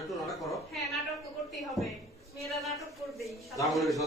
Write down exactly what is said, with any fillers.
নাটক করো। হ্যাঁ নাটক তো করতেই হবে, মেয়েরা নাটক করবেই।